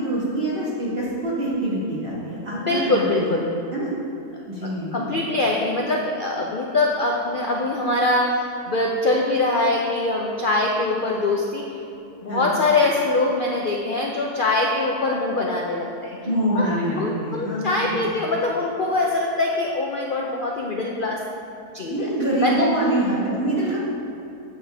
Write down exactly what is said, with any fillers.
दोस्ती है ना स्टेटस को देख के लिखी जाती है। आपका क्या बिल्कुल, मानना बिल्कुल। है? है ना? जी। कंप्लीटली एग्री मतलब अ, अभी तक आपने अभी हमारा ब चल भी रहा है कि हम चाय के ऊपर दोस्ती, बहुत हाँ, सारे ऐसे लोग मैंने देखे हैं जो चाय के ऊपर मुँह बनाने लगते हैं कि मुँह हम बनाने लग हम जाते हैं। हम हाँ, चाय हाँ। पीते हो मतलब उनको वो ऐसा लगता है कि ओह माय गॉड बहुत ही मिडल क्लास चीज़ है। नहीं, मैं तो गरीबों वाली हालत हुई ना